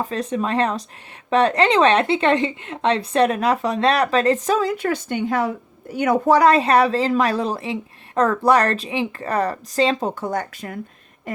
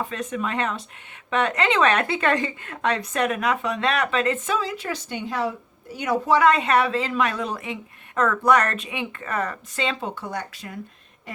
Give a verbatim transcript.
office in my house. But anyway, I think I, I've said enough on that. But it's so interesting how, you know, what I have in my little ink or large ink uh, sample collection.